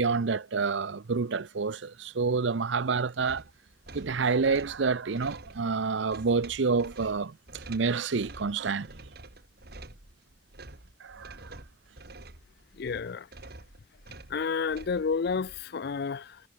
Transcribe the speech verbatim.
beyond that uh, brutal forces. So the Mahabharata, it highlights that you know uh, virtue of uh, mercy constantly. Yeah, and the role of uh,